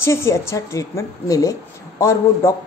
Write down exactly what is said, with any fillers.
अच्छे से अच्छा ट्रीटमेंट मिले और वो डॉक्टर